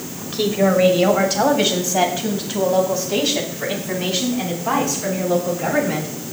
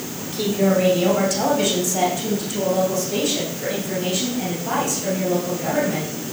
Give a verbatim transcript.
Keep your radio or television set tuned to a local station for information and advice from your local government.